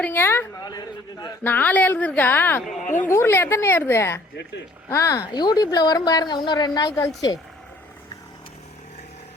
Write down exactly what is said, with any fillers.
நாலு எழுதுருக்கா? உங்க ஊர்ல எத்தனை ஏறுது? ஆ யூடியூப்ல வரும் பாருங்க இன்னும் ரெண்டு நாள் கழிச்சு.